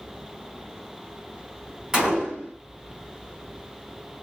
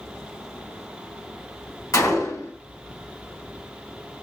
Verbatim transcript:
(no speech)